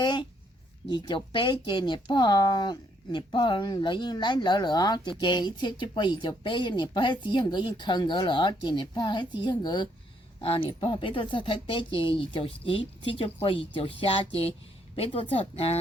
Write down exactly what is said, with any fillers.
gì chụp bé chơi nè po nè po lỡ như lấy lỡ lỡ chơi chơi xếp chụp po gì chụp bé nè po hết gì hơn gỡ những khẩn gỡ lỡ chơi nè po hết gì hơn gỡ à nè po bé tôi sao thấy té chơi gì chụp ít xếp chụp po gì chụp xa chơi bé tôi sao à